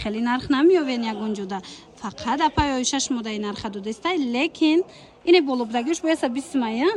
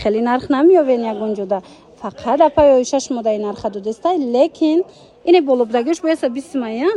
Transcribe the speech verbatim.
خیلی نرخ نمی‌یابین یگون جدا فقط اپای اویشش مدای نرخ دو دسته لیکن این بولوبدگیش باید بیست مایه